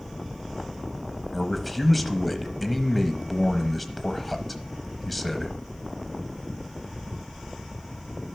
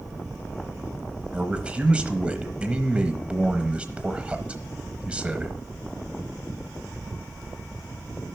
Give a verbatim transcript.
I refuse to wed any maid born in this poor hut, he said.